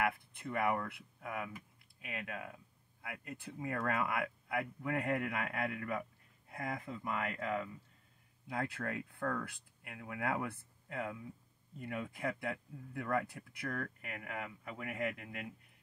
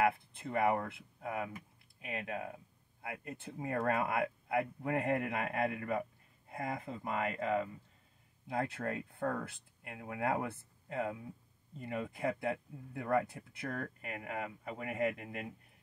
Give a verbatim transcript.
half to two hours, um, and uh, I, it took me around, I, I went ahead and I added about half of my um, nitrate first, and when that was, um, you know, kept at the right temperature, and um, I went ahead and then